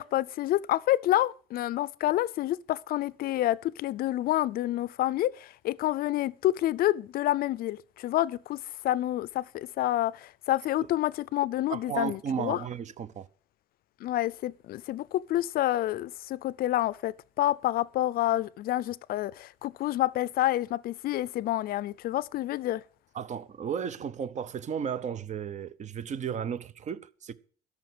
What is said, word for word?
pote, c'est juste, en fait, là, euh, dans ce cas-là, c'est juste parce qu'on était euh, toutes les deux loin de nos familles et qu'on venait toutes les deux de la même ville. Tu vois, du coup, ça nous, ça fait, ça, ça fait automatiquement de nous Un des point en amis, tu commun, vois. ouais, je comprends. Ouais, c'est, c'est beaucoup plus euh, ce côté-là, en fait. Pas par rapport à, viens juste, euh, coucou, je m'appelle ça et je m'appelle ci et c'est bon, on est amis. Tu vois ce que je veux dire? Attends, ouais, je comprends parfaitement, mais attends, je vais, je vais te dire un autre truc. C'est